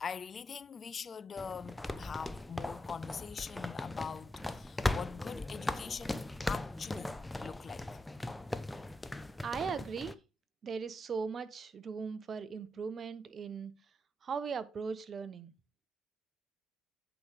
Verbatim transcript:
I really think we should um, have more conversation about what good education actually look like. I agree. There is so much room for improvement in how we approach learning.